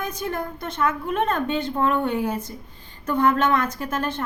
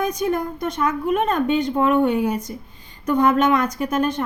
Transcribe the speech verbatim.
হয়েছিল, তো শাকগুলো না বেশ বড় হয়ে গেছে। তো ভাবলাম আজকে তাহলে